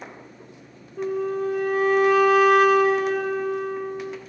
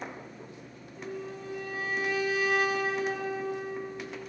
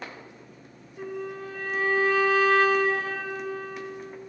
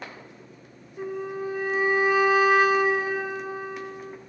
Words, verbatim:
(no speech)